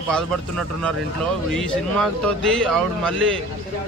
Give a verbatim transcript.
బాధపడుతున్నట్టున్నారు ఇంట్లో. ఈ సినిమాతో ఆవిడ మళ్ళీ